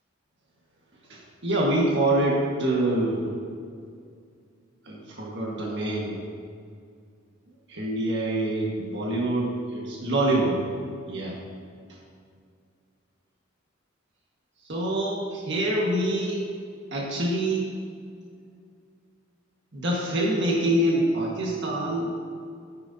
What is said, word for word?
Yeah, we call it. Uh, I forgot the name. India, Bollywood. It's Lollywood. Yeah. So here we actually the filmmaking in Pakistan